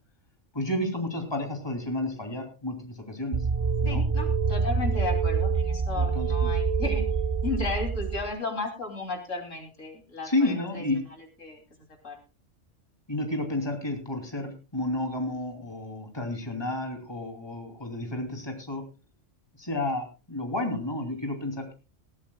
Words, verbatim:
Pues yo he visto muchas parejas tradicionales fallar múltiples ocasiones. Sí, no, totalmente de acuerdo. En eso Entonces, no hay que entrar en discusión. Es lo más común actualmente, las sí, parejas ¿no? tradicionales y, que, que se separan. Y no quiero pensar que por ser monógamo o tradicional o, o, o de diferente sexo sea lo bueno, ¿no? Yo quiero pensar